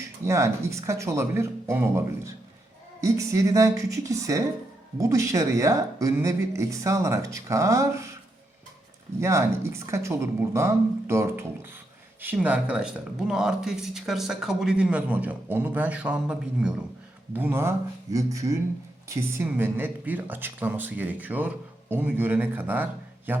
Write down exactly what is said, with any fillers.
Yani x kaç olabilir? on olabilir. X yediden küçük ise bu dışarıya önüne bir eksi alarak çıkar. Yani x kaç olur buradan? dört olur. Şimdi arkadaşlar bunu artı eksi çıkarırsa kabul edilmez mi hocam? Onu ben şu anda bilmiyorum. Buna YÖK'ün kesin ve net bir açıklaması gerekiyor. Onu görene kadar